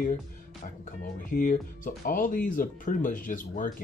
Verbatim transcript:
here. I can come over here. So all these are pretty much just working.